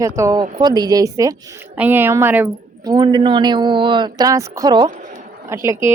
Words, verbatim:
તો ખોદી જાય છે. અહીંયા અમારે ભૂંડનો ને એવો ત્રાસ ખરો, એટલે કે